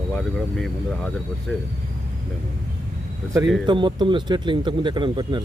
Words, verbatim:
వారిని కూడా మీ ముందర హాజరుపరిచి మేము సార్ ఇంత మొత్తంలో స్టేట్లో ఇంతకుముందు ఎక్కడ పెట్టినారు?